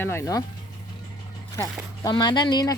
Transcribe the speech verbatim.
หน่อยเนาะค่ะต่อมาด้านนี้นะ